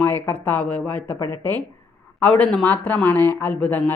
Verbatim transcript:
മായ കർത്താവ് വാഴ്ത്തപ്പെടട്ടെ. അവിടുന്ന് മാത്രമാണ് അത്ഭുതങ്ങൾ